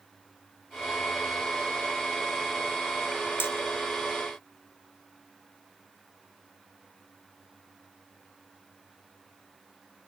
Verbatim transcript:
(no speech)